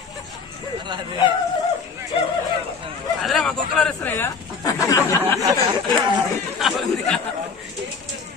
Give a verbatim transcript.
అదే మా కుక్కలు అరుస్తున్నాయిగా